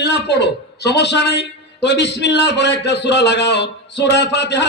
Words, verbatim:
বিসমিল্লাহ পড়ো, সমস্যা নাই। তো বিসমিল্লাহর পরে একটা সূরা লাগাও, সূরা ফাতিহা